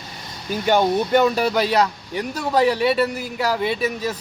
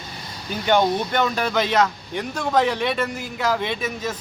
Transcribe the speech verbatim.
ఇంకా ఊపే ఉంటుంది భయ్యా. ఎందుకు భయ్యా లేట్ ఎందుకు, ఇంకా వెయిట్ ఎందుకు చేస్తుంది?